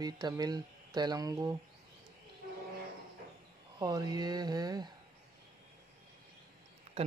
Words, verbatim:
तमिल, तेलुगु, और ये है